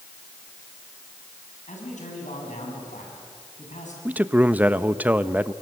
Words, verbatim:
As we journeyed on down the Platte, we passed... We took rooms at a hotel in Medway.